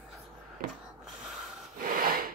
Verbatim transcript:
(no speech)